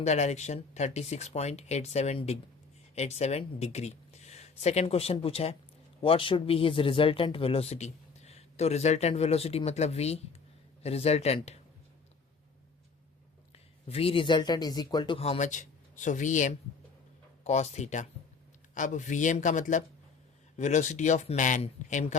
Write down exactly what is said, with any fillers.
the direction thirty-six point eight seven degree. Second question पूछा है what should be his resultant velocity. तो resultant velocity मतलब v resultant v resultant is equal to how much, so vm cos theta. अब vm का मतलब velocity of man, m का